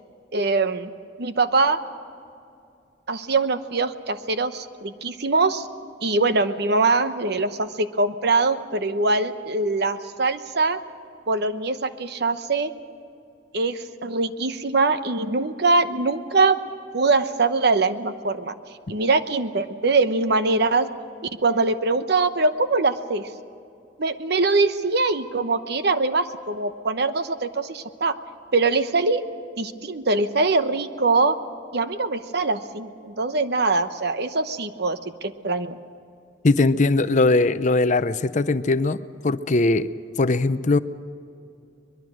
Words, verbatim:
Eh, mi papá hacía unos fideos caseros riquísimos y bueno, mi mamá eh, los hace comprados, pero igual la salsa boloñesa que ella hace es riquísima y nunca, nunca pude hacerla de la misma forma. Y mirá que intenté de mil maneras y cuando le preguntaba, ¿pero cómo lo haces? Me, me lo decía y como que era re básico, como poner dos o tres cosas y ya está. Pero le sale distinto, le sale rico y a mí no me sale así. Entonces nada, o sea, eso sí puedo decir que extraño. Sí, te entiendo. Lo de, lo de la receta te entiendo porque, por ejemplo,